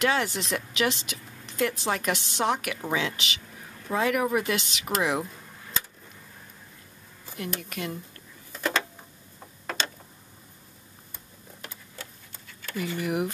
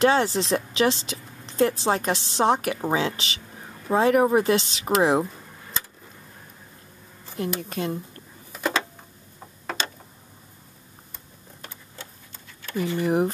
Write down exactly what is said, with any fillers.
does is it just fits like a socket wrench right over this screw, and you can remove